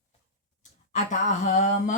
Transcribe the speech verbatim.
आता अहम